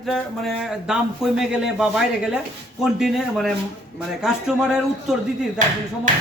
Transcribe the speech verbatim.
মানে দাম কমে গেলে বা বাইরে গেলে কন্টিনিউ মানে মানে কাস্টমারের উত্তর দিতে তার সমস্যা